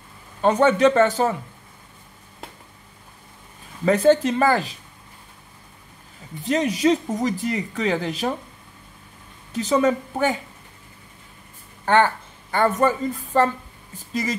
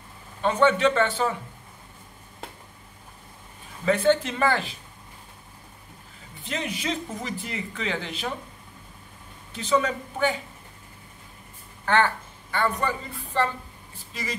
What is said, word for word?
On voit deux personnes. Mais cette image vient juste pour vous dire qu'il y a des gens qui sont même prêts à avoir une femme spirituelle